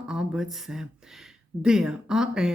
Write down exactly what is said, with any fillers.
А, Б, С. Д, А, Е.